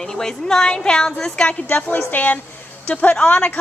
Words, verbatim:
He weighs nine pounds. This guy could definitely stand to put on a